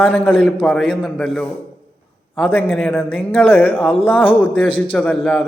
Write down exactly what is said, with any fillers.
ങ്ങളിൽ പറയുന്നുണ്ടല്ലോ, അതെങ്ങനെയാണ്? നിങ്ങൾ അള്ളാഹു ഉദ്ദേശിച്ചതല്ലാതെ